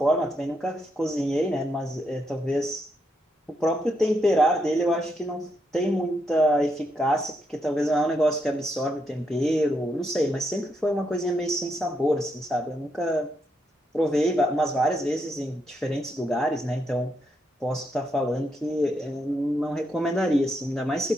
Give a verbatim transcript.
forma, também nunca cozinhei, né? Mas é, talvez o próprio temperar dele eu acho que não tem muita eficácia, porque talvez não é um negócio que absorve o tempero, não sei, mas sempre foi uma coisinha meio sem sabor, assim, sabe? Eu nunca provei umas várias vezes em diferentes lugares, né? Então posso estar falando que é, não recomendaria, assim, ainda mais se